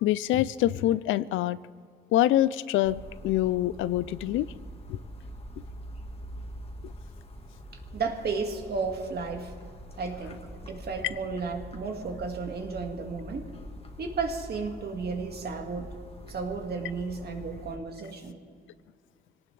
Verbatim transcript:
Besides the food and art, what else struck you about Italy? The pace of life, I think, it felt more relaxed, more focused on enjoying the moment. People seem to really savor, savor their meals and their conversation.